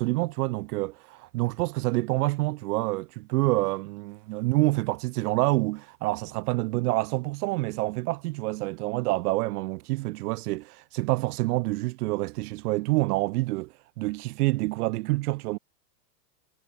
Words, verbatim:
Absolument, tu vois, donc, euh, donc je pense que ça dépend vachement, tu vois, euh, tu peux, euh, nous on fait partie de ces gens-là où, alors ça sera pas notre bonheur à cent pour cent, mais ça en fait partie, tu vois, ça va être en mode, ah bah ouais, moi mon kiff, tu vois, c'est, c'est pas forcément de juste rester chez soi et tout, on a envie de, de kiffer, de découvrir des cultures, tu vois.